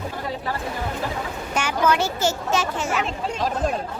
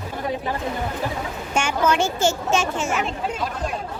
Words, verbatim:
তারপরে কেকটা খেলাম।